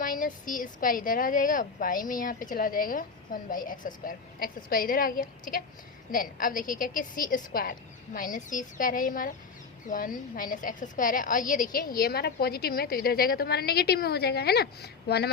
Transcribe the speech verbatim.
Minus सी square इधर आ जाएगा, Y में यहाँ पे चला जाएगा one by x square, x square इधर आ गया, ठीक है। देन अब देखिए क्या कि सी स्क्वायर माइनस सी स्क्वायर है, ये हमारा वन माइनस एक्स स्क्वायर है, और ये देखिए ये हमारा पॉजिटिव में तो इधर जाएगा तो हमारा नेगेटिव में हो जाएगा, है ना। वन